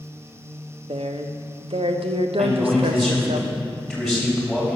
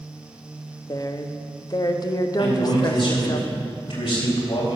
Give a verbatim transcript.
There, there, dear, don't distress yourself. To receive what